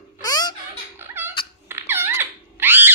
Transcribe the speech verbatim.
(no speech)